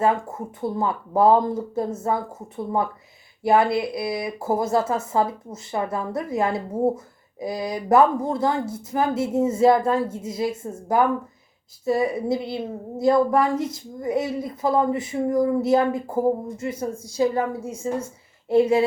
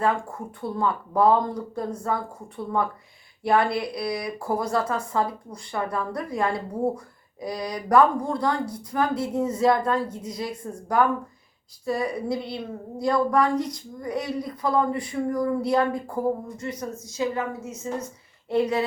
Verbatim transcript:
kurtulmak, bağımlılıklarınızdan kurtulmak. Yani e, kova zaten sabit burçlardandır. Yani bu e, ben buradan gitmem dediğiniz yerden gideceksiniz. Ben işte ne bileyim ya ben hiç evlilik falan düşünmüyorum diyen bir kova burcuysanız, hiç evlenmediyseniz evlere